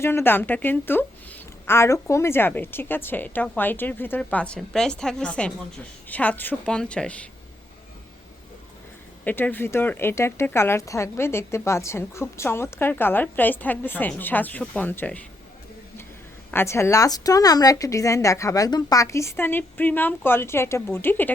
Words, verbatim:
জন্য দামটা কিন্তু আরও কমে যাবে, ঠিক আছে। এটা হোয়াইটের ভিতরে পাচ্ছেন, প্রাইস থাকবে সেম সাতশো পঞ্চাশ। এটার ভিতর এটা একটা কালার থাকবে, দেখতে পাচ্ছেন খুব চমৎকার কালার, প্রাইস থাকবে সেম সাতশো পঞ্চাশ। আচ্ছা লাস্ট অন আমরা একটা ডিজাইন দেখাবো, একদম পাকিস্তানি প্রিমিয়াম কোয়ালিটির একটা বুটিক। এটা